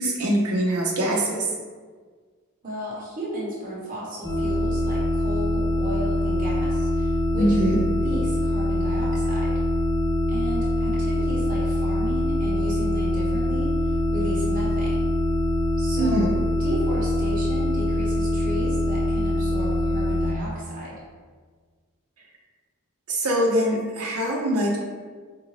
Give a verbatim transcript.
and greenhouse gases? Well, humans burn fossil fuels like coal, oil, and gas, which Mm-hmm. release carbon dioxide. And activities like farming and using land differently release methane. So, Hmm. deforestation decreases trees that can absorb carbon dioxide. So then, how much